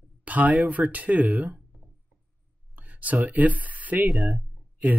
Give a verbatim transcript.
pi over two. So if theta